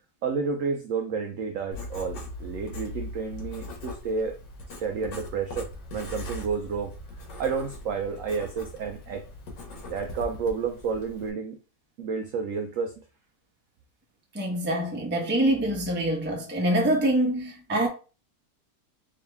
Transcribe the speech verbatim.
Early routines don't guarantee it at all. Late reaching trained me to stay steady under pressure. When something goes wrong, I don't spiral, I assess and act. That calm problem solving building builds a real trust. Exactly. That really builds the real trust. And another thing, I